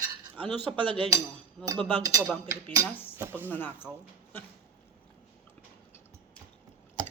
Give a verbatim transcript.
Ano sa palagay mo? Magbabago pa ba ang Pilipinas sa pagnanakaw?